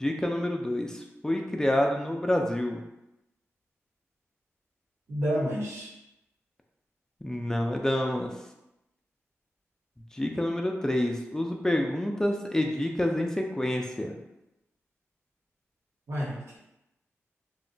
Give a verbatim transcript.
Dica número dois: foi criado no Brasil. Damas. Não é damas. Dica número três: uso perguntas e dicas em sequência. Ué,